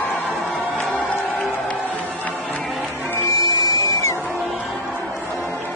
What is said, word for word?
(no speech)